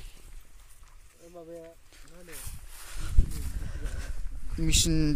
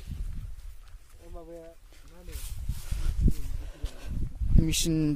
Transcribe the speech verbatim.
machine